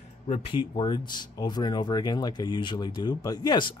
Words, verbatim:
repeat words over and over again like I usually do. But yes,